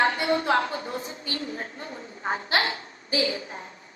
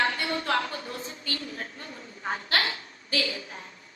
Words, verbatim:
चाहते हो तो आपको दो से तीन मिनट में वो निकाल कर दे देता है।